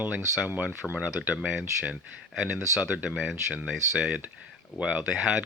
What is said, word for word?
channeling someone from another dimension, and in this other dimension they said, well, they had